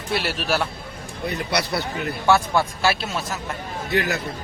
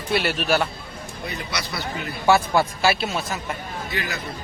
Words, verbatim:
पिले दुधाला? पहिले पाच पाच पिले. पाच पाच काय किंमत सांगताय? दीड लाख रुपये.